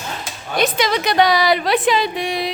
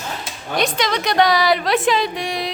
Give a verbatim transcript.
İşte bu kadar. Başardık.